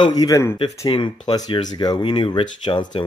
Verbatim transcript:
Even fifteen plus years ago, we knew Rich Johnston